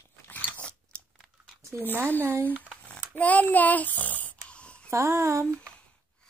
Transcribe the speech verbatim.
Si Nanay. Nanay. Pam.